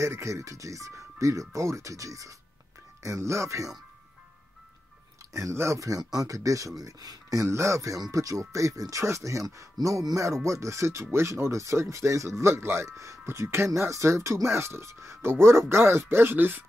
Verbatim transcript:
dedicated to Jesus. Be devoted to Jesus. And love him. And love him unconditionally. And love him. Put your faith and trust in him no matter what the situation or the circumstances look like. But you cannot serve two masters. The word of God especially